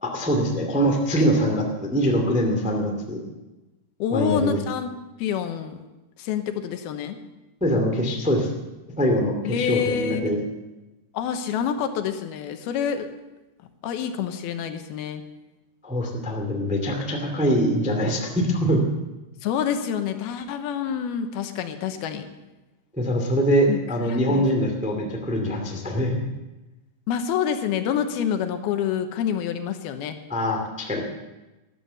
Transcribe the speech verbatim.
あ、そうですね。この次のさんがつ、にじゅうろくねんのさんがつ、マイおー、のチアミで。ャンピオン戦ってことですよね。そうです、あの、決勝、そうです。最後の決勝戦になへえ。る。ああ、知らなかったですね。それ、あ、いいかもしれないですね。そうですね。多分でもめちゃくちゃ高いんじゃないですかね、多分。そうですよね。多分、確かに、確かに。で、多分それいで、あの、日本くらぐらい。人の人めっちゃ来るんじゃないですかね。まあそうですね。どのチームが残るかにもよりますよね。ああ、確かに。